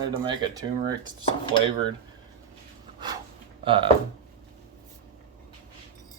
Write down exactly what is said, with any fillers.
To make a turmeric flavored uh,